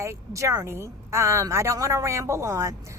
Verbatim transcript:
journey. Um, I don't want to ramble on,